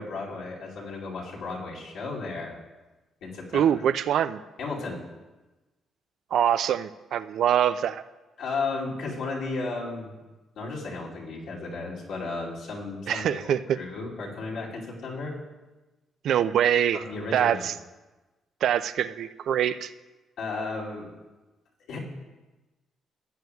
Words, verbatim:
Broadway, as I'm gonna go watch a Broadway show there in Ooh, September. which one? Hamilton. Awesome. I love that. Um, because one of the um, no, I'm just a Hamilton geek as it is, but uh, some some crew are coming back in September No way. of the original. That's that's gonna be great. Um,